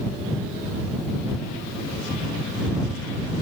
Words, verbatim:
(no speech)